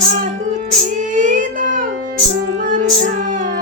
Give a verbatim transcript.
আহুতি দাও তোমার